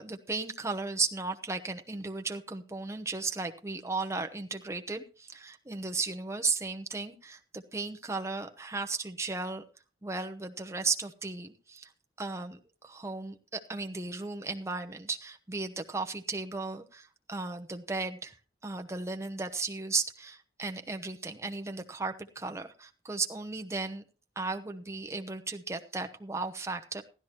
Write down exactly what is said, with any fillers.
the paint color is not like an individual component, just like we all are integrated in this universe. Same thing, the paint color has to gel well with the rest of the um, home, uh, I mean, the room environment, be it the coffee table, uh, the bed, uh, the linen that's used, and everything, and even the carpet color, because only then I would be able to get that wow factor